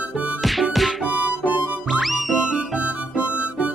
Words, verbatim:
(no speech)